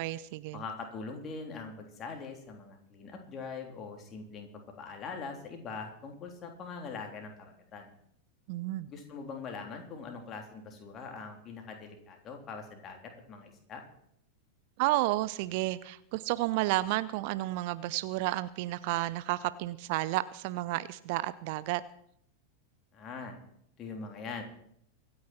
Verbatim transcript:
Okey, sige. Makakatulong din ang pagsali sa mga clean-up drive o simpleng pagpapaalala sa iba tungkol sa pangangalaga ng karagatan. Hmm. Gusto mo bang malaman kung anong klaseng basura ang pinakadelikado para sa dagat at mga isda? Ah, oo, sige. Gusto kong malaman kung anong mga basura ang pinaka nakakapinsala sa mga isda at dagat. Ah, ito yung mga yan.